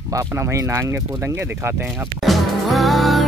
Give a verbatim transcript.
अपना वहीं नहाएंगे कूदेंगे, दिखाते हैं आपको।